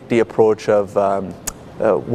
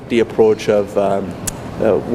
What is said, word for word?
the approach of um, uh,